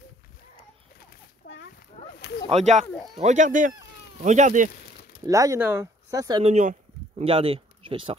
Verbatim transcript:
Regarde, regardez, regardez. Là, il y en a un. Ça, c'est un oignon. Regardez, je vais le sortir.